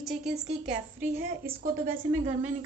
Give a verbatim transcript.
नीचे की इसकी कैफरी है, इसको तो वैसे मैं घर में